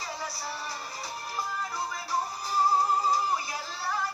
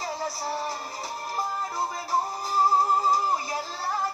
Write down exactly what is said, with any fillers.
ಕೆಲಸ ಮಾಡುವೆನು ಎಲ್ಲ